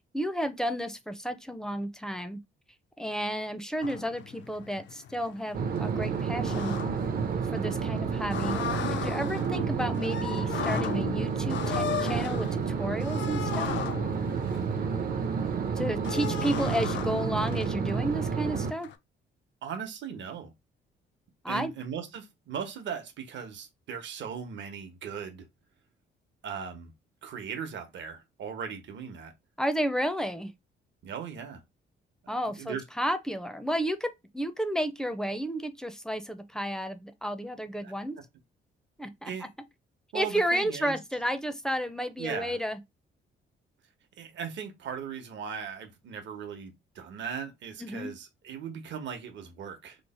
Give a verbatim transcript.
You have done this for such a long time, and I'm sure there's other people that still have a great passion for this kind of hobby. Did you ever think about maybe starting a YouTube ta- channel with tutorials and stuff to teach people as you go along as you're doing this kind of stuff? Honestly, no. I And and most of most of that's because there's so many good um creators out there already doing that. Are they really? Oh yeah. Oh, so it's There's popular. Well, you could you can make your way. You can get your slice of the pie out of the, all the other good ones. it well If the you're thing is, interested, I just thought it might be a yeah. way to. I I think part of the reason why I've never really done that is Mhm. because it would become like it was work.